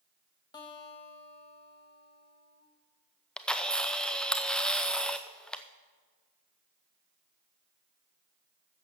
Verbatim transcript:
(no speech)